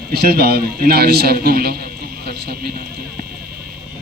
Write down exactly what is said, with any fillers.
विशेष भाव है इनाम साहब को बुलाओ, सर साहब भी नाम